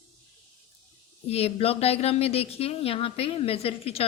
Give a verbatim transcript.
ये block diagram में देखिए, यहाँ पे मेजॉरिटी चार्ट